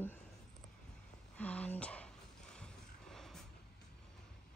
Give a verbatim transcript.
and